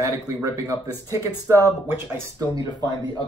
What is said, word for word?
Automatically ripping up this ticket stub, which I still need to find the other